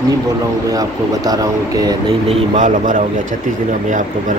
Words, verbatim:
नहीं बोल रहा हूँ, मैं आपको बता रहा हूँ कि नई नई माल हमारा हो गया छत्तीस दिनों में आपको